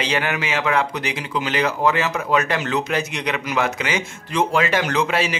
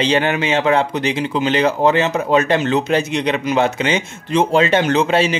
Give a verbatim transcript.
I N R में यहाँ पर आपको देखने को मिलेगा। और यहाँ पर ऑल टाइम लो प्राइस की अगर अपन बात करें तो जो ऑल टाइम लो प्राइस ने